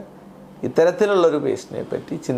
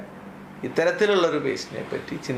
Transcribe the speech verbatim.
ഇത്തരത്തിലുള്ളൊരു പേഷ്യനെ പറ്റി